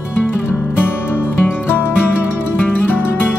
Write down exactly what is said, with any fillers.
(no speech)